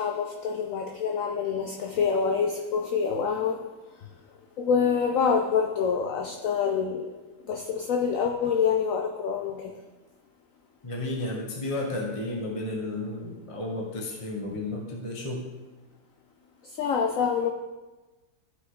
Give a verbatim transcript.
بفطر وبعد كده بعمل نسكافيه او ايس كوفي او قهوة، وبقعد برضو اشتغل بس بصلي الاول يعني واقرا قرآن وكده. جميل. يعني بتسيبي وقت قد ايه ما بين ال... اول ما بتصحي وما بين ما بتبدأي شغل؟ ساعة ساعة ونص.